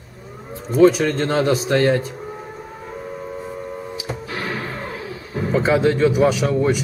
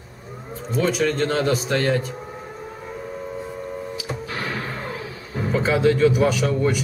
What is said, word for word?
В очереди надо стоять, пока дойдет ваша очередь.